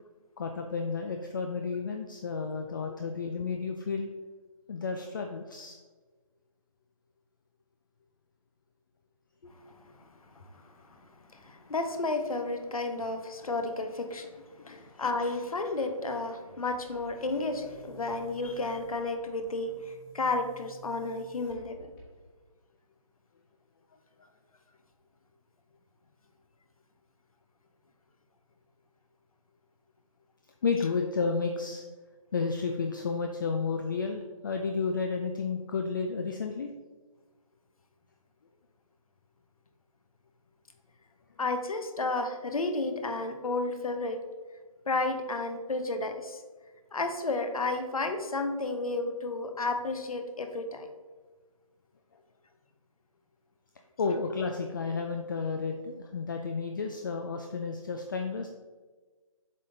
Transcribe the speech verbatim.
Caught up in the extraordinary events, uh, the author really made you feel their struggles. That's my favorite kind of historical fiction. I find it uh, much more engaging when you can connect with the characters on a human level. Me too, it uh, makes the history feel so much uh, more real. Uh, did you read anything good le- recently? I just uh, reread an old favorite, Pride and Prejudice. I swear I find something new to appreciate every time. Oh, a classic. I haven't uh, read that in ages. Uh, Austin is just timeless.